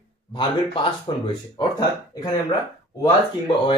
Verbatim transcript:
ভার্বের past form রয়েছে, অর্থাৎ এখানে আমরা ওয়াজ কিংবা